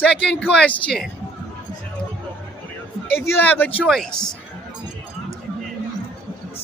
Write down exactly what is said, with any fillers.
Second question. If you have a choice,